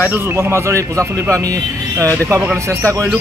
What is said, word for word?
চৰাইদেউ যুৱ সমাজৰ এই পূজাথলীৰ পৰা আমি দেখুৱাবৰ কাৰণে চেষ্টা কৰিলোঁ।